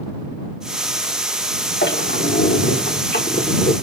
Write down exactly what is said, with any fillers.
(no speech)